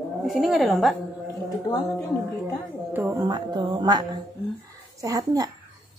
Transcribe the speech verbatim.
Di sini nggak ada lomba? Itu doang yang diberitakan. Tuh emak tuh, mak. Hmm. Sehat nggak?